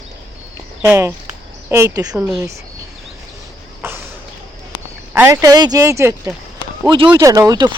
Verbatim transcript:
হ্যাঁ এই তো সুন্দর হয়েছে। আরেকটা এই যে এই যে একটা ওই যে ওইটা না ওইটা